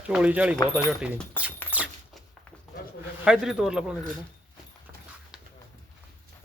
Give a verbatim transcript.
ਝੋਲੀ ਝਾਲੀ ਬਹੁਤ ਆ ਝੋਟੀ ਦੀ। ਇਧਰ ਹੀ ਤੋਰ ਲਾ ਭਾਵੇਂ ਕੋਈ ਨਾ।